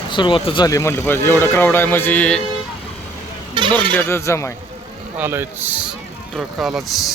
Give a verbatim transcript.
सुरुवातच झाली म्हणलं पाहिजे. एवढं क्राऊड आहे म्हणजे भरल्याचं जमाय. आलायच ट्रक आलाच.